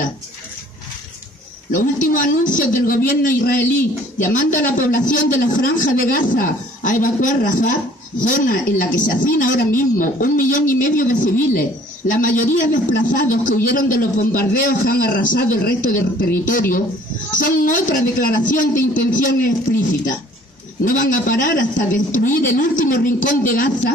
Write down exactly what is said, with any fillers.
Los últimos anuncios del gobierno israelí llamando a la población de la Franja de Gaza a evacuar Rafah, zona en la que se hacina ahora mismo un millón y medio de civiles, la mayoría desplazados que huyeron de los bombardeos que han arrasado el resto del territorio, son otra declaración de intenciones explícitas. No van a parar hasta destruir el último rincón de Gaza